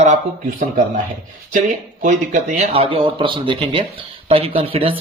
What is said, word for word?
और आपको क्वेश्चन करना है। चलिए कोई दिक्कत नहीं है, आगे और प्रश्न देखेंगे ताकि कॉन्फिडेंस